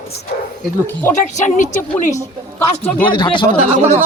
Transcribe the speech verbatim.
এগুলো কি প্রোটেকশন নিচ্ছে পুলিশ কাস্টোডিয়াল